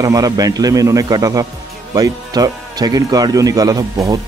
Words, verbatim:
हमारा बेंटले में इन्होंने काटा था भाई। सेकंड कार्ड जो निकाला था बहुत